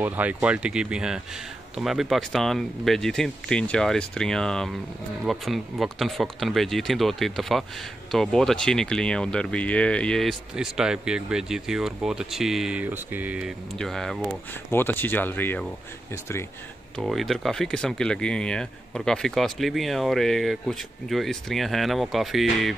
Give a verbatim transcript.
बहुत high quality की भी हैं। तो मैं भी पाकिस्तान भेजी थी तीन चार स्त्रियाँ, वक्फन वक्तन फ़क्तन भेजी थी दो तीन दफ़ा, तो बहुत अच्छी निकली हैं उधर भी। ये ये इस इस टाइप की एक भेजी थी और बहुत अच्छी उसकी जो है वो बहुत अच्छी चल रही है वो स्त्री। तो इधर काफ़ी किस्म की लगी हुई हैं और काफ़ी कॉस्टली भी हैं, और कुछ जो स्त्रियाँ हैं ना वो काफ़ी